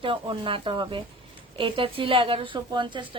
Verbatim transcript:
একটা ওড়নাটা হবে। এটা ছিল এগারোশো পঞ্চাশ টাকা।